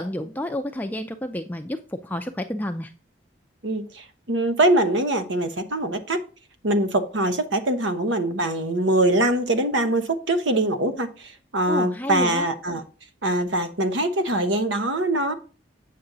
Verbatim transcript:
tận dụng tối ưu cái thời gian trong cái việc mà giúp phục hồi sức khỏe tinh thần nè? Ừm, ừm, với mình á nha, thì mình sẽ có một cái cách mình phục hồi sức khỏe tinh thần của mình bằng mười lăm cho đến ba mươi phút trước khi đi ngủ thôi. Ờ, Ồ, hay và, vậy! ờ, ờ, và mình thấy cái thời gian đó nó